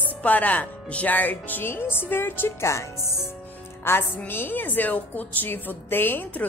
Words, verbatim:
para jardins verticais. As minhas eu cultivo dentro